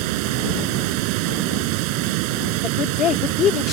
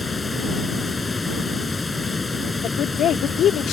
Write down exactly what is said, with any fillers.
A good day, good evening.